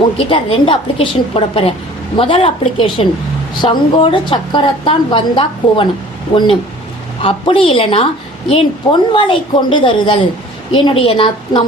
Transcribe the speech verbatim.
உங்ககிட்ட ரெண்டு அப்ளிகேஷன் போட போகிறேன். முதல் அப்ளிகேஷன் சங்கோடு சக்கரத்தான் வந்தா கூவனம் ஒன்று. அப்படி இல்லைன்னா என் பொன் வலை கொண்டு தருதல், என்னுடைய நம்